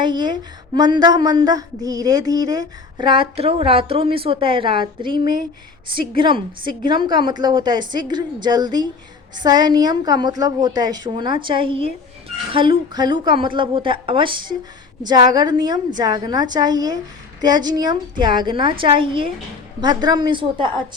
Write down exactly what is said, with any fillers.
चाहिए। मंदः मंदः धीरे धीरे, रात्रो रात्रों में होता है रात्रि में, शीघ्रम शीघ्रम का मतलब होता है शीघ्र जल्दी, शयनियम का मतलब होता है सोना चाहिए, खलु खलु का मतलब होता है अवश्य, जागर नियम जागना चाहिए, त्यज नियम त्यागना चाहिए, भद्रम में होता है अच्छा